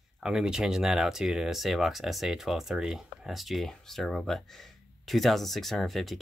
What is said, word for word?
I'm going to be changing that out too to Savox S A twelve thirty S G servo, but two thousand six hundred fifty